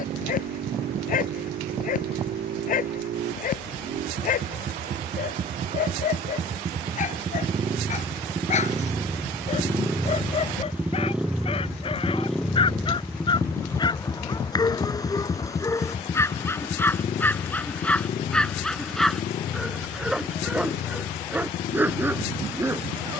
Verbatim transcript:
(no speech)